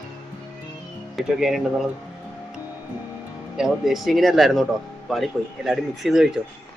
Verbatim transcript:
കഴിച്ചൊക്കെ എങ്ങനെയുണ്ടെന്നുള്ളത്. ഞാൻ ഉദ്ദേശിച്ച് ഇങ്ങനെ അല്ലായിരുന്നു കേട്ടോ, പാളിപ്പോയി. എല്ലാവരും മിക്സ് ചെയ്ത് കഴിച്ചോ.